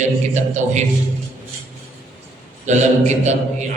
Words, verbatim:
kitab tauhid dalam kitab